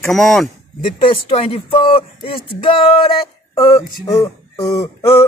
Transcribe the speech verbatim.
Come on, the best twenty-four is the goal. Oh, oh, oh, oh.